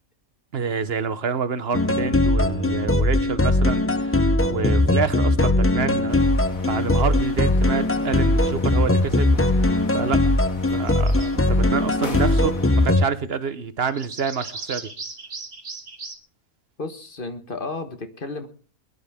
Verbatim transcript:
آه، زي لما خيروا ما بين هارت لاند و- وريتشل مثلا. وفي الاخر اصلا باتمان آه، بعد ما هارت لاند مات قال ان الجوكر هو اللي كسب. فلا ف- فباتمان اصلا نفسه ما كانش عارف يتقد- يتعامل ازاي مع الشخصيه دي. بص انت اه بتتكلم